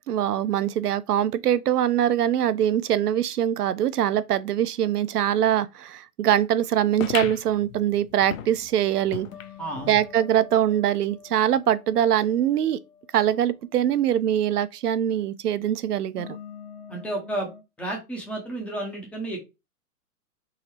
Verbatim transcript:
Wow! మంచిదే. ఆ competitive అన్నారు గానీ, అదేం చిన్న విషయం కాదు. చాలా పెద్ద విషయమే. చాలా గంటలు శ్రమించాల్సి ఉంటుంది. ప్రాక్టీస్ చేయాలి. ఆ! ఏకాగ్రత ఉండాలి. చాలా పట్టుదల అన్నీ కలగలిపితేనే మీరు మీ లక్ష్యాన్ని ఛేదించగలిగారు. అంటే ఒక ప్రాక్టీస్ మాత్రం ఇందులో అన్నిటికన్నా ఎక్కువ